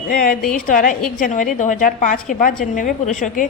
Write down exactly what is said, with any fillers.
देश द्वारा एक जनवरी दो हज़ार पाँच के बाद जन्मे हुए पुरुषों के